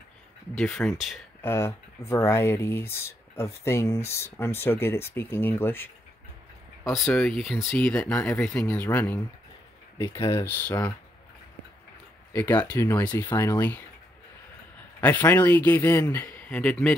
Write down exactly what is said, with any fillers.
different uh, varieties of things. I'm so good at speaking English. Also, you can see that not everything is running because uh, it got too noisy finally. I finally gave in and admitted